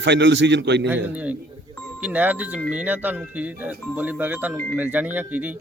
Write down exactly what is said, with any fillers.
final decision ਕੋਈ ਨਹੀਂ ਹੈ ਕਿ ਨਹਿਰ ਦੀ ਜ਼ਮੀਨ ਹੈ ਤੁਹਾਨੂੰ ਖੀਰੀ ਬੋਲੀ ਬਾਗੇ ਤੁਹਾਨੂੰ ਮਿਲ ਜਾਣੀ ਹੈ ਖੀਰੀ